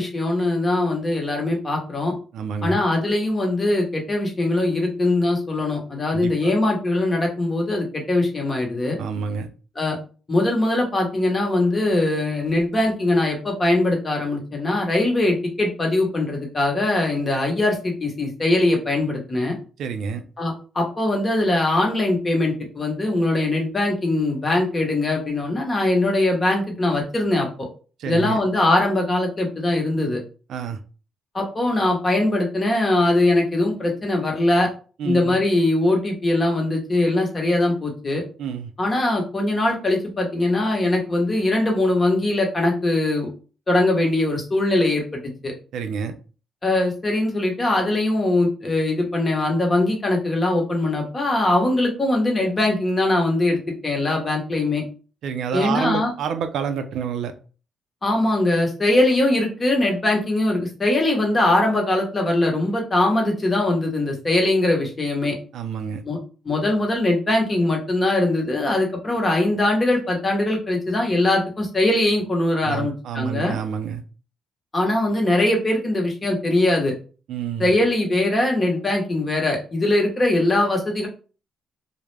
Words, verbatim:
விஷயம்னு தான் வந்து எல்லாருமே பார்க்குறோம். ஆமாங்க. ஆனா, அதுலயும் வந்து கெட்ட விஷயங்களும் இருக்குன்னு தான் சொல்லணும். அதாவது இந்த கண்டிப்பா. ஏமாற்றுகள்லாம் நடக்கும்போது அது கெட்ட விஷயமாயிடுது. ஆமாங்க. அ முதல் முதல்ல பார்த்தீங்கன்னா வந்து நெட் பேங்கிங்க நான் எப்ப பயன்படுத்த ஆரம்பிச்சேன்னா, ரயில்வே டிக்கெட் பதிவு பண்றதுக்காக இந்த ஐஆர்சிடிசி செயலிய பயன்படுத்தினேன். சரிங்க. அ அப்போ வந்து அதில ஆன்லைன் பேமெண்ட்டுக்கு வந்து உங்களுடைய நெட் பேங்கிங் பேங்க் எடுங்க அப்டின்னோனே, நான் என்னுடைய பேங்க்குக்கு நான் வச்சிருந்தேன் அப்போ. சரிங்க. இதெல்லாம் வந்து ஆரம்ப காலத்தில இப்படிதான் இருந்தது. ஆ. அப்போ நான் பயன்படுத்தினேன். அது எனக்கு எதுவும் பிரச்சனை வரல. இந்த ம். மாரி ஓடிபி எல்லாம் வந்துச்சு. எல்லாம் சரியா தான் போச்சு. ம். ஆனா, கொஞ்ச நாள் கழிச்சு பார்த்தீங்கன்னா, எனக்கு வந்து இரண்டு, மூன்று வங்கியில கணக்கு தொடங்க வேண்டிய ஒரு சூழ்நிலை ஏற்பட்டுச்சு. சரிங்க. அ சரின்னு சொல்லிட்டு அதுலயும் அ இது பண்ணேன். அந்த வங்கி கணக்குகள்லாம் ஓப்பன் பண்ணப்ப, அவங்களுக்கும் வந்து நெட் பேங்கிங் தான் நான் வந்து எடுத்துக்கிட்டேன் எல்லா பேங்க்லயுமே. சரிங்க. அதாவது ஏன்னா ஆரம்ப ஆரம்ப காலகட்டங்கள்ல. ஆமாங்க. செயலியும் இருக்கு, நெட் பேங்கிங்கும் இருக்கு. செயலி வந்து ஆரம்ப காலத்துல வரல. ரொம்ப தாமதிச்சு தான் வந்தது இந்த செயலிங்கிற விஷயமே. ஆமாங்க. மொ முதல் முதல் நெட் பேங்கிங் மட்டும் தான் இருந்தது. அதுக்கப்புறம் ஒரு ஐந்து ஆண்டுகள், பத்து ஆண்டுகள் கழிச்சு தான் எல்லாத்துக்கும் செயலியையும் கொண்டு வர ஆம். ஆரம்பிச்சுட்டாங்க. ஆமாங்க, ஆமாங்க. ஆனா வந்து நெறைய பேருக்கு இந்த விஷயம் தெரியாது. ம். செயலி வேற, நெட் பேங்கிங் வேற. இதுல இருக்கிற எல்லா வசதிகளும்